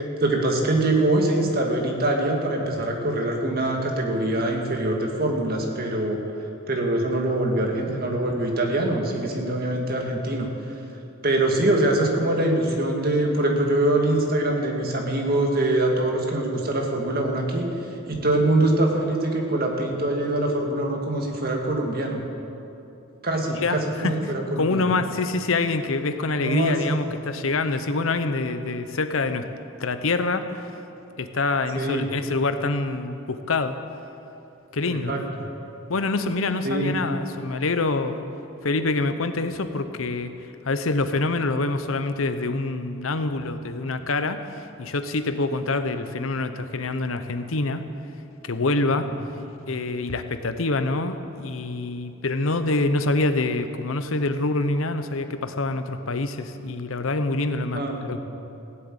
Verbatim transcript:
Lo que pasa es que él llegó y se instaló en Italia para empezar a correr alguna categoría inferior de fórmulas, pero, pero eso no lo volvió argentino, no lo volvió italiano, sigue siendo obviamente argentino. Pero sí, o sea, esa es como la ilusión de, por ejemplo, yo veo el Instagram de mis amigos, de a todos los que nos gusta la Fórmula uno aquí, y todo el mundo está feliz de que Colapinto haya ido a la Fórmula uno como si fuera colombiano. Casi, ya, casi como si fuera colombiano. Como uno más, sí, sí, sí, alguien que ves con alegría, digamos, que está llegando. Es decir, bueno, alguien de, de cerca de nuestra tierra está en, sí. eso, en ese lugar tan buscado. Qué lindo. Exacto. Bueno, no, mira, no sí. sabía nada. Eso, me alegro, Felipe, que me cuentes eso, porque a veces los fenómenos los vemos solamente desde un ángulo, desde una cara, y yo sí te puedo contar del fenómeno que está generando en Argentina, que vuelva, eh, y la expectativa, ¿no? Y, pero no, de, no sabía, de como no soy del rubro ni nada, no sabía qué pasaba en otros países, y la verdad que muy lindo lo, lo,